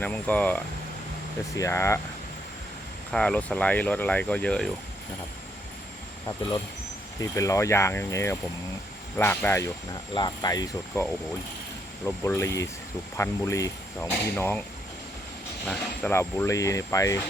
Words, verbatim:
นะมันก็จะเสียค่ารถสไลด์รถอะไรก็เยอะอยู่นะครับถ้าเป็นรถที่เป็นล้อยางอย่างเงี้ยผมลากได้อยู่นะลากไกลสุดก็โอ้โหลพบุรีสุพรรณบุรีสองพี่น้องนะสระบุรีนี่ไป